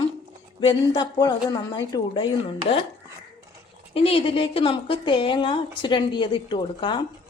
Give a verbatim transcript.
വെന്തപ്പോൾ അത് നന്നായിട്ട് ഉടയുന്നുണ്ട്. ഇനി ഇതിലേക്ക് നമുക്ക് തേങ്ങ ചുരണ്ടിയത് ഇട്ട് കൊടുക്കാം.